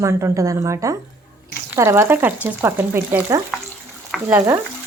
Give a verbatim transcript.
మంట ఉంటుంది అనమాట. తర్వాత కట్ చేసి పక్కన పెట్టాక ఇలాగా